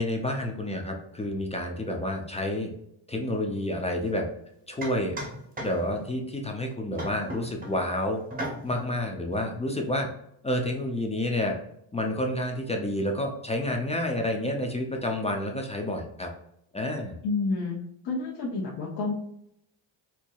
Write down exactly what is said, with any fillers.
ในบ้านคุณเนี่ยครับคือมีการที่แบบว่าใช้เทคโนโลยีอะไรที่แบบช่วยแบบว่าที่ที่ทำให้คุณแบบว่ารู้สึกว้าวมากๆหรือว่ารู้สึกว่าเออเทคโนโลยีนี้เนี่ยมันค่อนข้างที่จะดีแล้วก็ใช้งานง่ายอะไรอย่างเงี้ยในชีวิตประจำวันแล้วก็ใช้บ่อยครับอาอืมก็น่าจะมีแบบว่ากล้อง